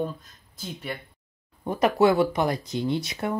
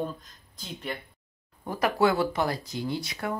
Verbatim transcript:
типе. Вот такое вот полотенечко.